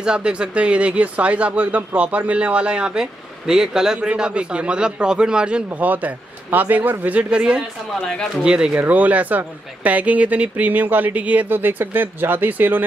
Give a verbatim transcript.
आप देख सकते हैं, ये देखिए साइज आपको एकदम प्रॉपर मिलने वाला है। यहाँ पे देखिए कलर प्रिंट आप देखिए, मतलब प्रॉफिट मार्जिन बहुत है। आप एक बार विजिट करिए। ये देखिए रोल ऐसा पैकिंग इतनी प्रीमियम क्वालिटी की है, तो देख सकते हैं जाते ही सेल होने